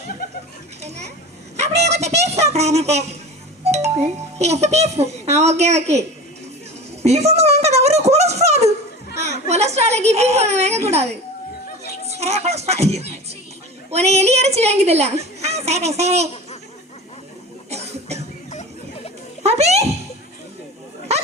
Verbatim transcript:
அப்படியே கொஞ்சம் பீஸ் பார்க்கறேன் எனக்கு பீஸ் பீஸ் ஆ ஓகே ஓகே பீஸ் ஒன்று வாங்க ஒரு கொலஸ்ட்ரால் ஆ கொலஸ்ட்ராலுக்கு பீஸ் ஒன்று வாங்க கூடாது ஒரு எலி இறைச்சி வாங்கிதல்ல ஆ சரி சரி அபி